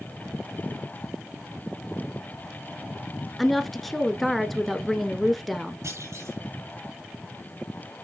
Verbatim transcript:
Enough to kill the guards without bringing the roof down.